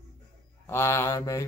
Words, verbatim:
Ah, man.